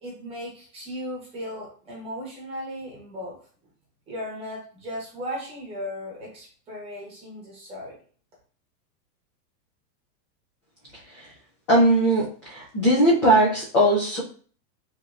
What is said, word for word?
It makes you feel emotionally involved. You're not just watching, you're experiencing the story. Um, Disney parks also